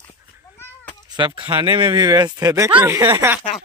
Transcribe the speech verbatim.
सब खाने में भी व्यस्त है, देख रहे हैं।